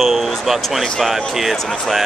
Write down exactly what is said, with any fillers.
So it was about twenty-five kids in the class.